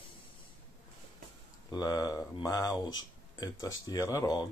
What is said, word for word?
la mouse e tastiera R O G